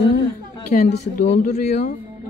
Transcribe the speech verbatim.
Kendisi dolduruyor.